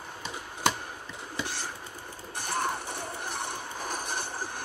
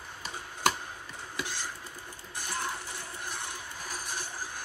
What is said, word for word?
(no speech)